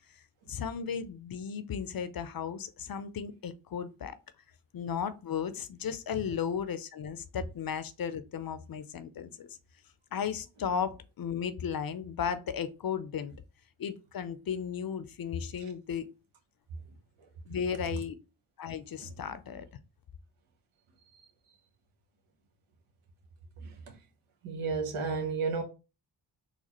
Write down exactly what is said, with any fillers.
Somewhere deep inside the house, something echoed back. Not words, just a low resonance that matched the rhythm of my sentences. I stopped mid line, but the echo didn't. It continued, finishing the where I I just started. Yes, and you know.